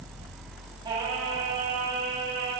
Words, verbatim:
(no speech)